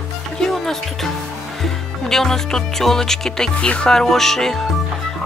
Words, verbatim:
Где у нас тут? Где у нас тут телочки такие хорошие?